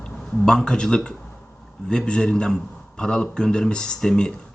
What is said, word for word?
bankacılık, web üzerinden para alıp gönderme sistemi